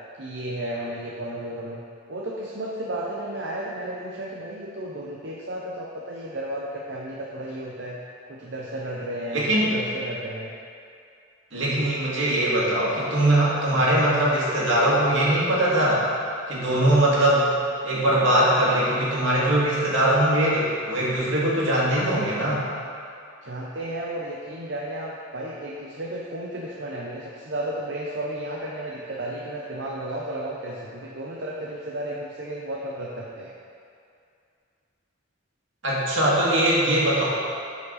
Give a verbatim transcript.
कि ये है और ये करो वो करो। वो तो किस्मत से बात है, जब मैं आया तो मैंने पूछा कि भाई ये तो दोनों एक साथ है, तो अब पता ही है घर वालों के फैमिली का थोड़ा ये होता है, कुछ इधर से लड़ रहे हैं कुछ लेकिन उधर से लड़ रहे हैं। लेकिन ये मुझे ये बताओ कि तुम तुम्हारे मतलब रिश्तेदारों को ये नहीं पता था कि दोनों मतलब एक बार बात कर ले, क्योंकि तुम्हारे जो रिश्तेदार होंगे वो एक दूसरे को तो जानते ही होंगे ना। जानते हैं, और यकीन जानिए आप भाई, एक दूसरे के खून के दुश्मन है। मुझे सबसे ज्यादा तो ब्रेन स्टॉर्मिंग यहाँ करने में दिक्कत आ रही है कि मैं दिमाग लगाऊं तो लगाऊं कैसे, क्योंकि दोनों तरफ के रिश्तेदार एक दूसरे की बहुत नफरत करते हैं। अच्छा तो ये ये बताओ,